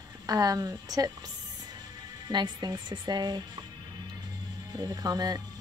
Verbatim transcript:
Um, tips, nice things to say, leave a comment.